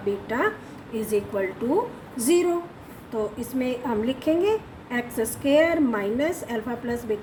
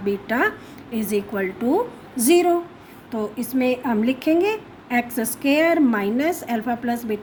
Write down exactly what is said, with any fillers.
Beta is equal to zero. तो इसमें हम लिखेंगे x square minus alpha plus beta